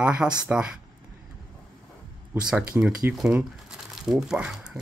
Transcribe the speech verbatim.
arrastar o saquinho aqui com... Opa!